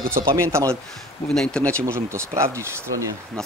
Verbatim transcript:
co pamiętam, ale mówię, na internecie możemy to sprawdzić w stronie na